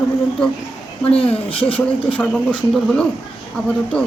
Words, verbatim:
পর্যন্ত মানে শেষ হলেই তো সর্বাঙ্গ সুন্দর হলো আপাতত।